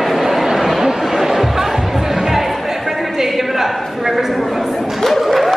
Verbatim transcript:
Guys, Frederick Day, give it up for Rivers and Warbucks.